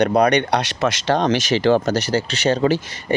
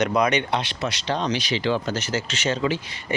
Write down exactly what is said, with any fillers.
বাড়ির আশপাশটা আমি সেটাও আপনাদের সাথে একটু শেয়ার করি।